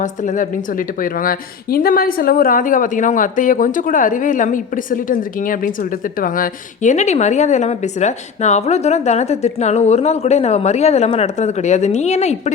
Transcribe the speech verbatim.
மாதத்துலேருந்து அப்படின்னு சொல்லிட்டு போயிடுவாங்க. இந்த மாதிரி சொல்லவும் ராதிகா பார்த்தீங்கன்னா உங்கள் அத்தையை கொஞ்சம் கூட அறிவே இல்லாமல் இப்படி சொல்லிட்டு வந்திருக்கீங்க அப்படின்னு சொல்லிட்டு திட்டுவாங்க. என்னடி மரியாதை இல்லாமல் பேசுகிற, நான் அவ்வளோ தூரம் தனத்தை திட்டினாலும் ஒரு நாள் கூட நான் மரியாதை இல்லாமல் நடத்துறது கிடையாது, நீ என்ன இப்படி